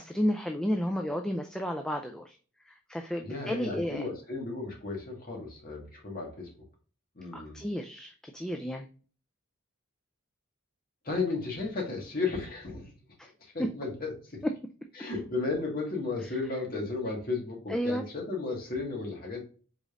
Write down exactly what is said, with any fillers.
الممثلين الحلوين اللي هُم بيقعدوا يمثّلوا على بعض دول، ففي لا، لا، في بالتالي آآ ممثلين بيبقوا مش كويسين خالص آآ بتشوفيهم على الفيسبوك. آه إمم. كتير، كتير يعني. طيب أنتِ شايفة تأثير شايفة تأثير بما إن كل المؤثرين بقى وتأثيرهم على الفيسبوك وبتاع، أيوه. أنتِ شايفة المؤثرين والحاجات